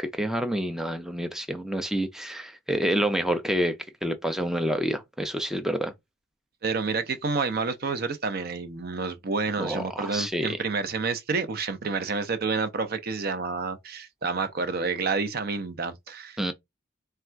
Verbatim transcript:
que quejarme y nada, en la universidad aún así eh, es lo mejor que, que, que le pasa a uno en la vida, eso sí es verdad. Pero mira que como hay malos profesores, también hay unos buenos. Yo me Oh, acuerdo en, en sí. primer semestre, uff, en primer semestre tuve una profe que se llamaba, no me acuerdo, de Gladys Aminta. Mm.